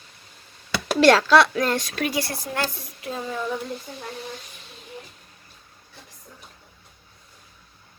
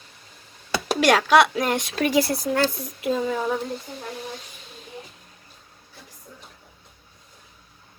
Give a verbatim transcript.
Bir dakika. E, süpürge sesinden siz duyamıyor olabilirsiniz.